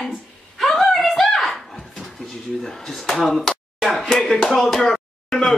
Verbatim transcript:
How hard is that? Why the fuck did you do that? Just calm the f down. Can't control your emotions.